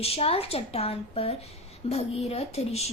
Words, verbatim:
विशाल चट्टान पर भगीरथ ऋषि